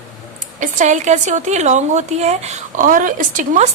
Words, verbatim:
style कैसी होती है, लॉन्ग होती है और स्टिग्मा